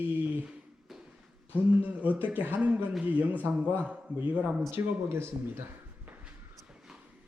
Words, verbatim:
이 붓는 어떻게 하는 건지 영상과 뭐 이걸 한번 찍어 보겠습니다.